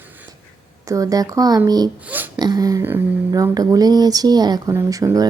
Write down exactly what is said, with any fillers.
তো দেখো আমি রঙটা গুলে নিয়েছি আর এখন আমি সুন্দর